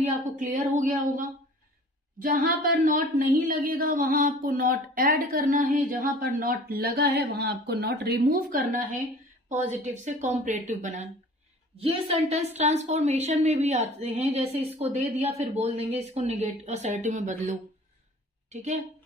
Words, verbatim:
आपको क्लियर हो गया होगा। जहां पर नॉट नहीं लगेगा वहां आपको नॉट ऐड करना है, जहां पर नॉट लगा है वहां आपको नॉट रिमूव करना है, पॉजिटिव से कॉम्परेटिव बनाना। ये सेंटेंस ट्रांसफॉर्मेशन में भी आते हैं, जैसे इसको दे दिया फिर बोल देंगे इसको नेगेटिव असर्टिव में बदलो, ठीक है।